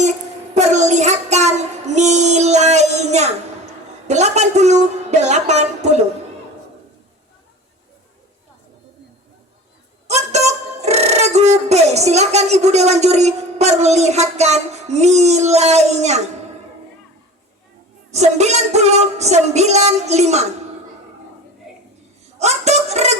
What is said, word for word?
perlihatkan nilainya. delapan puluh, delapan puluh. Untuk regu B, silakan Ibu Dewan Juri perlihatkan nilainya. sembilan puluh sembilan koma lima. Untuk regu